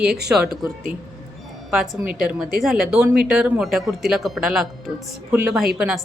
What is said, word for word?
एक शॉर्ट कुर्ती पाच मीटरमध्ये झाल्या. दोन मीटर मोठ्या कुर्तीला कपडा लागतोच. फुल बाही पण असते.